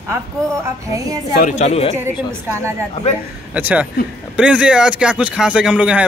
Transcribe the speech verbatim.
आपको आप है ही ऐसे, सॉरी चालू है, चेहरे पे मुस्कान आ जाती है। अच्छा प्रिंस जी, आज क्या कुछ खास है कि हम लोग यहाँ